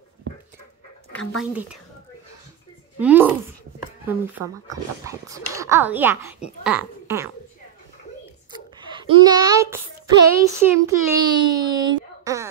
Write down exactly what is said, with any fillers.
Combine it. Move. Let me find my color pencil. Oh yeah. Uh, ow. Next patient, please. Uh.